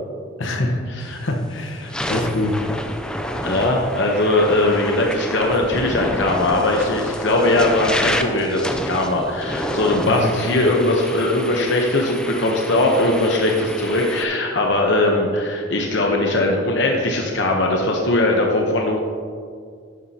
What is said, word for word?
Ja, also äh, wie gesagt, ich glaube natürlich an Karma, aber ich, ich glaube ja, du hast ein das ist Karma. So, du machst hier irgendwas, irgendwas Schlechtes, du bekommst da auch irgendwas Schlechtes zurück, aber ähm, ich glaube nicht an ein unendliches Karma, das was du ja, wovon du